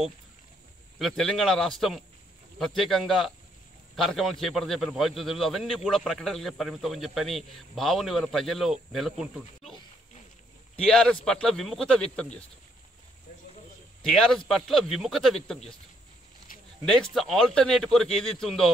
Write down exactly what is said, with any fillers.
ఇలా తెలంగాణ రాష్ట్రం ప్రత్యేకంగా కార్యక్రమాలు చేపడితే చెప్పిన భావించడం జరుగుతుంది. అవన్నీ కూడా ప్రకటనలకే పరిమితం అని చెప్పని భావన వాళ్ళ ప్రజల్లో నెలకొంటున్నారు. టీఆర్ఎస్ పట్ల విముఖత వ్యక్తం చేస్తూ టీఆర్ఎస్ పట్ల విముఖత వ్యక్తం చేస్తూ నెక్స్ట్ ఆల్టర్నేట్ కొరకు ఏదైతే ఉందో